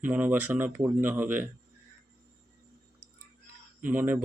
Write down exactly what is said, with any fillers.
মনোবাসনা পূর্ণ হবে। মনে